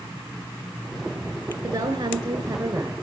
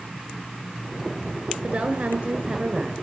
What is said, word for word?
Downhampton, Canada.